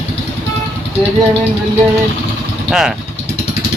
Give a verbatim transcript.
ചെറിയ മീൻ വലിയ മീൻ ആ